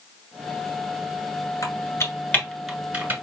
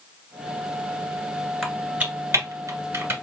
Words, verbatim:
(no speech)